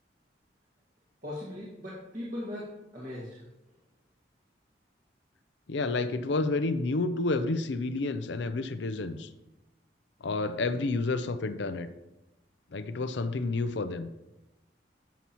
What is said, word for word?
Yeah, like it was very new to every civilians and every citizens or every users of internet. Like it was something new for them.